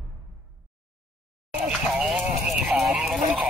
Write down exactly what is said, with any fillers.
สองหนึ่งสาม